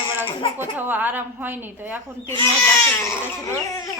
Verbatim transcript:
সকালবেলার জন্য কোথাও আরাম হয়নি, তো এখন তিন মাস ডাক্তার বলতেছিল